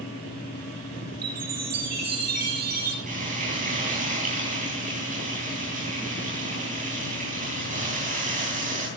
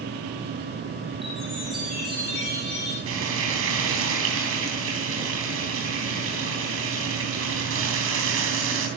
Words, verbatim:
(no speech)